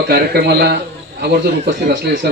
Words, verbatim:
कार्यक्रमाला आवर्जून उपस्थित असलेले